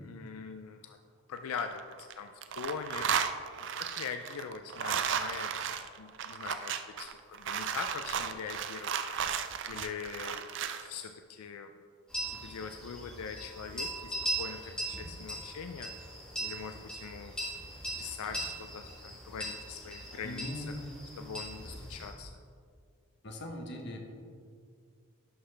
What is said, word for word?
м- проглядывать там в тоне, как реагировать на, на это. Не знаю, может быть, как бы никак вообще не реагировать, или все-таки делать выводы о человеке и спокойно прекращать с ним общение, или, может быть, ему писать что-то, говорить о своих границах, чтобы он мог достучаться. На самом деле